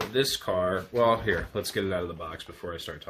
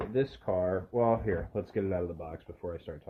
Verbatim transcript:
this car, well, here, let's get it out of the box before I start talking.